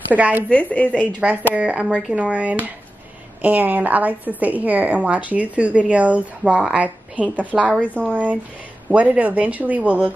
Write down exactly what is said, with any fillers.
So guys, this is a dresser I'm working on, and I like to sit here and watch YouTube videos while I paint the flowers on. What it eventually will look